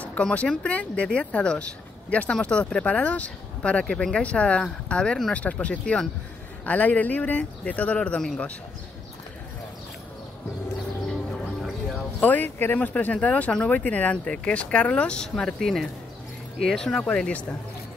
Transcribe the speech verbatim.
Como siempre, de diez a dos. Ya estamos todos preparados para que vengáis a, a ver nuestra exposición al aire libre de todos los domingos. Hoy queremos presentaros al nuevo itinerante, que es Carlos Martínez, y es un acuarelista.